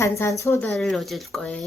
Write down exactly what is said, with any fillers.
산산 소다를 넣어줄 거예요.